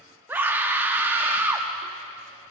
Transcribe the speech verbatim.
(no speech)